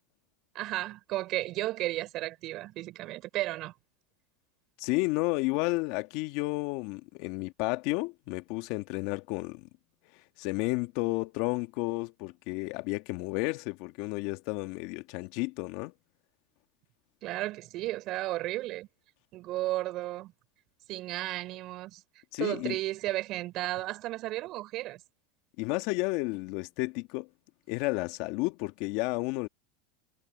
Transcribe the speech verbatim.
Ajá, como que yo quería ser activa físicamente, pero no. Sí, no, igual aquí yo mm, en mi patio me puse a entrenar con cemento, troncos, porque había que moverse, porque uno ya estaba medio chanchito, ¿no? Claro que sí, o sea, horrible. Gordo, sin ánimos, todo Sí, triste, avejentado, hasta me salieron ojeras. y, y más allá de lo estético, era la salud, porque ya a uno